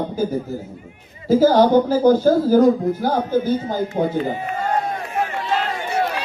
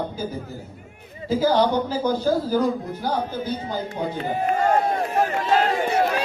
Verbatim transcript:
आपके देते रहेंगे। ठीक है, आप अपने क्वेश्चन जरूर पूछना, आपके बीच माइक पहुंचेगा।